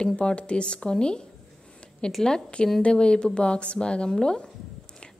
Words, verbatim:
cutting pot తీసుకొని ఇట్లా కింద వైపు బాక్స్ భాగంలో